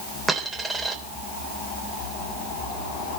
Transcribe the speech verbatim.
(no speech)